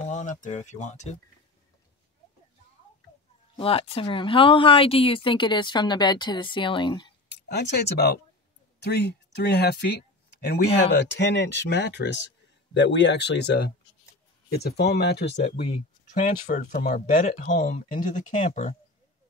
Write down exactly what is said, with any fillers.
on up there if you want to. Lots of room. How high do you think it is from the bed to the ceiling? I'd say it's about three, three and a half feet. And we yeah. have a ten inch mattress that we actually is a, it's a foam mattress that we transferred from our bed at home into the camper.